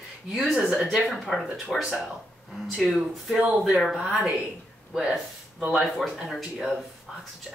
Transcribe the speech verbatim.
uses a different part of the torso mm. to fill their body with the life force energy of oxygen.